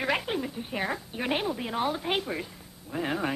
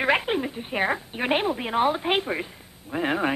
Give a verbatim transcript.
Directly, Mister Sheriff. Your name will be in all the papers. Well, I